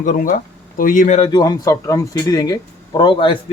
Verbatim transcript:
करूँगा तो ये मेरा जो हम सॉफ्टवेयर हम सीडी देंगे प्रोग आई एस